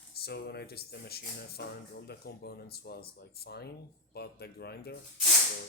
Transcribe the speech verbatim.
So when I tested the machine, I found all the components was like fine, but the grinder, so